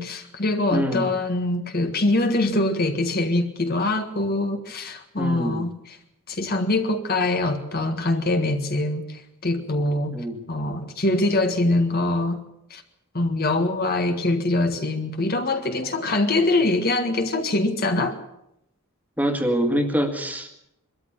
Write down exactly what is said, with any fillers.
그리고 음, 어떤 그 비유들도 되게 재밌기도 하고, 어, 음, 제 장미꽃과의 어떤 관계 맺음, 그리고, 음, 어, 길들여지는 거, 음, 여우와의 길들여짐, 뭐 이런 것들이 참 관계들을 얘기하는 게 참 재밌잖아? 맞아. 그러니까